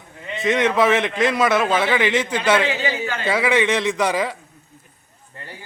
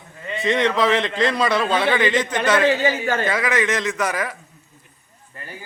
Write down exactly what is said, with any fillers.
ಶ್ರೀನಿರ್ ಬಾವಿಯಲ್ಲಿ ಕ್ಲೀನ್ ಮಾಡಲು ಒಳಗಡೆ ಇಳಿಯುತ್ತಿದ್ದಾರೆ, ಕೆಳಗಡೆ ಇಳಿಯಲಿದ್ದಾರೆ.